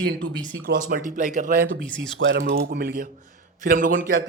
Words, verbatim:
Into B C cross multiply कर रहे हैं तो बी सी स्क्वायर हम लोगों को मिल गया। फिर हम लोगों ने क्या